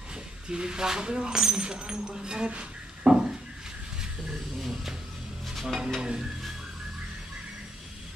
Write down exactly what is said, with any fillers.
Di kelapa yo bisa anu karet. Anu.